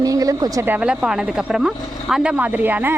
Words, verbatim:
நீங்களும் கொஞ்சம் டெவலப் ஆனதுக்கப்புறமா அந்த மாதிரியான